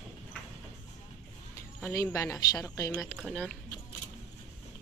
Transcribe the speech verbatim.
حالا این بنفشه رو قیمت کنم.